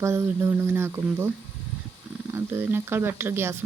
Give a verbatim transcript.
അപ്പോൾ അത് വീണ്ടും വീണ്ടും ഇങ്ങനെ ആക്കുമ്പോൾ അതിനേക്കാൾ ബെറ്റർ ഗ്യാസ്